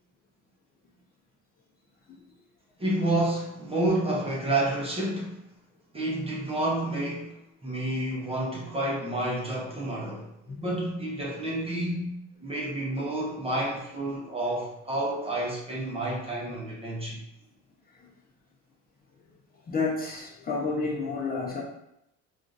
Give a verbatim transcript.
It was more of a gradual shift. It did not make me want to quit my job tomorrow, but it definitely made me more mindful of how I spend my time and energy. That's probably more uh,